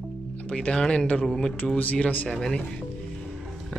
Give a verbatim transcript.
അപ്പോൾ ഇതാണ് എൻ്റെ റൂം ടു സീറോ സെവന്.